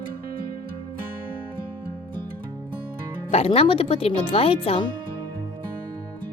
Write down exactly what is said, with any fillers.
Тепер нам буде потрібно два яйця.